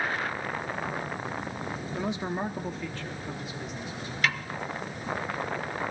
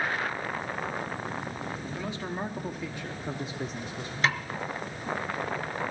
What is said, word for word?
The most remarkable feature of this business was